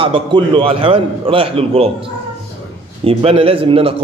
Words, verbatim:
شعبك كله على الحيوان رايح للجراط، يبقى انا لازم ان انا